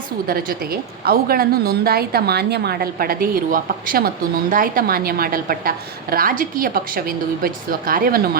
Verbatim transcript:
ಸುವುದರ ಜೊತೆಗೆ ಅವುಗಳನ್ನು ನೋಂದಾಯಿತ ಮಾನ್ಯ ಮಾಡಲ್ಪಡದೇ ಇರುವ ಪಕ್ಷ ಮತ್ತು ನೋಂದಾಯಿತ ಮಾನ್ಯ ಮಾಡಲ್ಪಟ್ಟ ರಾಜಕೀಯ ಪಕ್ಷವೆಂದು ವಿಭಜಿಸುವ ಕಾರ್ಯವನ್ನು